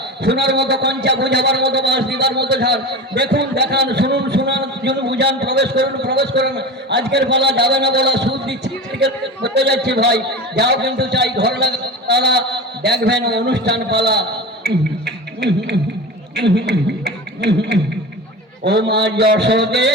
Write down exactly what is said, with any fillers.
শোনার মতো কঞ্চা, বোঝাবার মতো বাঁশ, দিবার মতো ঝাড়। দেখুন, দেখান, শুনুন, শোনার জন্য বুঝান, প্রবেশ করুন, প্রবেশ করুন। আজকের পালা যাবে না বলা, সুদ দিচ্ছি, বলতে যাচ্ছি ভাই, যাও কিন্তু চাই ঘর লাগা পালা, দেখবেন অনুষ্ঠান পালা। ও মা যশোদে